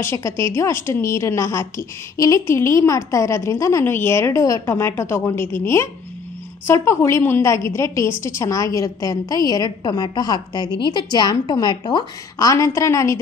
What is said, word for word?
ಅವಶ್ಯಕತೆ ಇದೆಯೋ ಅಷ್ಟು ನೀರನ್ನು ಹಾಕಿ. ಇಲ್ಲಿ ತಿಳಿ ಮಾಡ್ತಾ ಇರೋದ್ರಿಂದ ನಾನು ಎರಡು ಟೊಮ್ಯಾಟೊ ತೊಗೊಂಡಿದ್ದೀನಿ. ಸ್ವಲ್ಪ ಹುಳಿ ಮುಂದಾಗಿದ್ದರೆ ಟೇಸ್ಟ್ ಚೆನ್ನಾಗಿರುತ್ತೆ ಅಂತ ಎರಡು ಟೊಮ್ಯಾಟೊ ಹಾಕ್ತಾಯಿದ್ದೀನಿ. ಇದು ಜಾಮ್ ಟೊಮ್ಯಾಟೊ. ಆನಂತರ ನಾನು